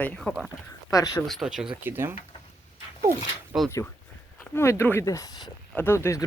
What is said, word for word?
Хопа. Перший листочок закидаємо. Ух, полетів. Ну і другий десь, а десь другий.